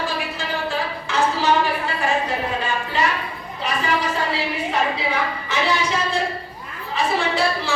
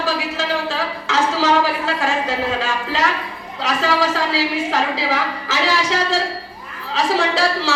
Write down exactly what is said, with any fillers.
बघितलं नव्हतं, आज तुम्हाला बघितलं, खरंच धन्यवाद. आपल्या असा वसा नेहमीच चालू ठेवा. आणि अशा जर असं म्हणतात